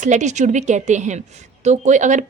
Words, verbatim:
Latitude भी कहते हैं। तो कोई अगर